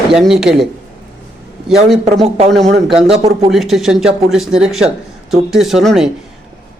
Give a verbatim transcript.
यांनी केले। यावेळी प्रमुख पाहुणे म्हणून गंगापूर पोलीस स्टेशनच्या पोलीस निरीक्षक तृप्ती सोनवणे,